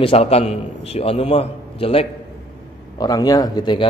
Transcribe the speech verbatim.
Misalkan si anu mah jelek orangnya gitu kan.